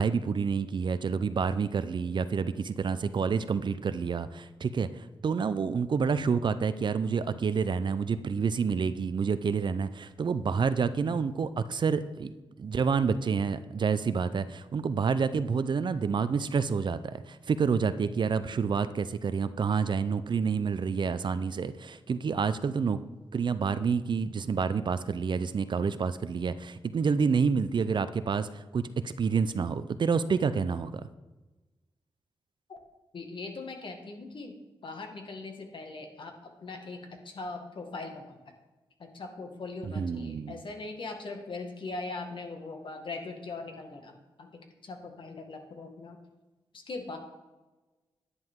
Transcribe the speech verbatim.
भी पूरी नहीं की है, चलो अभी बारहवीं कर ली या फिर अभी किसी तरह से कॉलेज कंप्लीट कर लिया, ठीक है, तो ना वो उनको बड़ा शौक आता है कि यार मुझे अकेले रहना है, मुझे प्रिवेसी मिलेगी, मुझे अकेले रहना है। तो वो बाहर जाके ना, उनको अक्सर जवान बच्चे हैं, जाहिर सी बात है, उनको बाहर जाके बहुत ज़्यादा ना दिमाग में स्ट्रेस हो जाता है, फ़िक्र हो जाती है कि यार अब शुरुआत कैसे करें, अब कहाँ जाएं, नौकरी नहीं मिल रही है आसानी से। क्योंकि आजकल तो नौकरियाँ बारहवीं की, जिसने बारहवीं पास कर लिया है, जिसने कॉलेज पास कर लिया है, इतनी जल्दी नहीं मिलती अगर आपके पास कुछ एक्सपीरियंस ना हो। तो तेरा उस पर क्या कहना होगा? ये तो मैं कहती हूँ कि बाहर निकलने से पहले आप अपना एक अच्छा प्रोफाइल बना पाए, अच्छा पोर्टफोलियो होना चाहिए। हम्म। ऐसा नहीं कि आप सिर्फ ट्वेल्थ किया या आपने वो ग्रेजुएट किया और निकल गया। आप एक अच्छा प्रोफाइल डेवलप करो अपना, उसके बाद